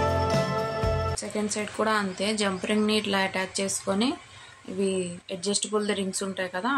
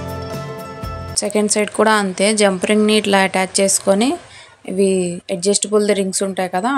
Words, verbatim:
second side కూడా అంతే jump ring ని ఇట్లా అటాచ్ చేసుకొని ఇవి అడ్జస్టబుల్ రింగ్స్ ఉంటాయి కదా